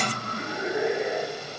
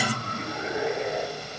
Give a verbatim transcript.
(no speech)